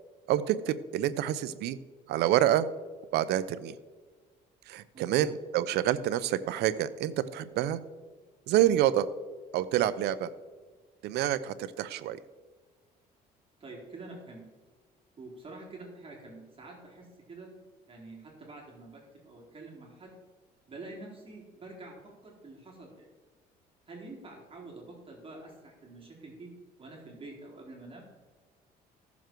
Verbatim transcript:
أو تكتب اللي أنت حاسس بيه على ورقة وبعدها ترميها. كمان لو شغلت نفسك بحاجة أنت بتحبها زي رياضة أو تلعب لعبة، دماغك هترتاح شوية. طيب كده أنا فهمت. وبصراحة كده في حاجة كمان، ساعات باحس كده يعني حتى بعد ما باكتب أو أتكلم مع حد، بالاقي نفسي بارجع أفكّر في اللي حصل تاني. هل ينفع أتعوّد أبطّل بقى أسرح في المشاكل دي وأنا في البيت أو قبل ما أنام؟